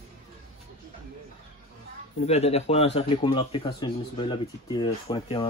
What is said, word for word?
من بعد الاخوان نشرح لكم لابليكاسيون بالنسبه الا بغيتي تكونيكتي